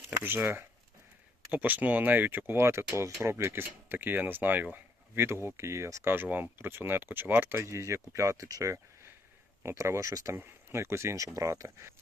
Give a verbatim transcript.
як вже ну, почну нею тюкувати, то зроблю якісь такі, я не знаю, відгуки і я скажу вам про цю нитку, чи варто її купляти, чи ну, треба щось там, ну, якусь іншу брати.